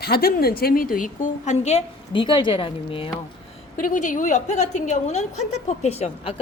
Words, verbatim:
다듬는 재미도 있고 한 게 리갈 제라늄이에요. 그리고 이제 요 옆에 같은 경우는 퀀타 퍼페션. 아까